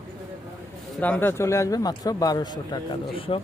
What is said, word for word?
দামটা চলে আসবে মাত্র বারোশো টাকা দর্শক।